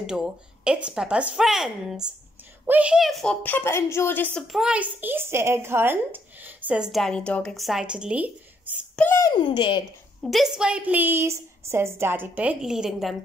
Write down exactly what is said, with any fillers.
the door. It's Peppa's friends. We're here for Peppa and George's surprise Easter egg hunt, says Danny Dog excitedly. Splendid! This way, please, says Daddy Pig, leading them